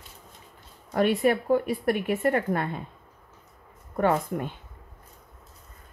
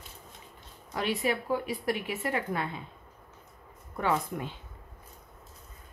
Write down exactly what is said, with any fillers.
और इसे आपको इस तरीके से रखना है क्रॉस में।